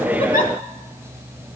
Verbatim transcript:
(no speech)